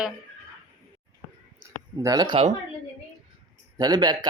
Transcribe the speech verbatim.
झालं खाऊ झालं बॅग का